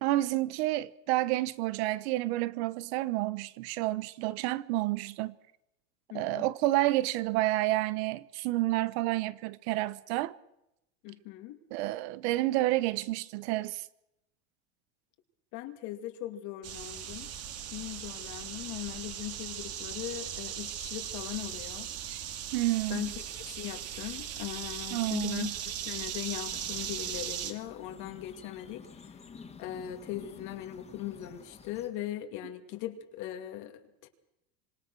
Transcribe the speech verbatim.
Ama bizimki daha genç bir hocaydı. Yeni böyle profesör mü olmuştu, bir şey olmuştu, doçent mi olmuştu? Hı Ee, hı. o kolay geçirdi bayağı, yani sunumlar falan yapıyorduk her hafta. Hı hı. Ee, benim de öyle geçmişti tez. Ben tezde çok zorlandım. Niye zorlandım? Normalde bizim tez grupları e, üç kişilik falan oluyor. Ben Hmm. tek kişi yaptım. Ee, çünkü ben Hmm. son senede yaptığım birileriyle oradan geçemedik. Ee, tez yüzünden benim okulum uzamıştı ve yani gidip e,